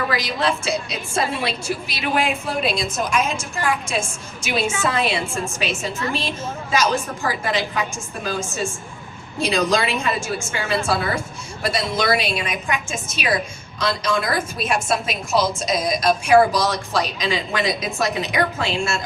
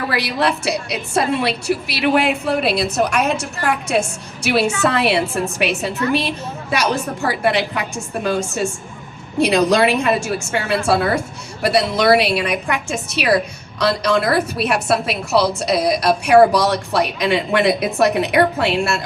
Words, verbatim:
where you left it. It's suddenly two feet away floating, and so I had to practice doing science in space, and for me that was the part that I practiced the most, is you know learning how to do experiments on Earth, but then learning, and I practiced here on, on Earth we have something called a, a parabolic flight, and it, when it, it's like an airplane that